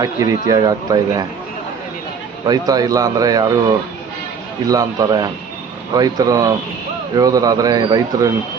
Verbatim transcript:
ಹಾಕಿ ರೀತಿಯಾಗಿ ಆಗ್ತಾಯಿದೆ. ರೈತ ಇಲ್ಲ ಅಂದರೆ ಯಾರು ಇಲ್ಲ ಅಂತಾರೆ. ರೈತರು ಯೋಧರಾದರೆ ರೈತರು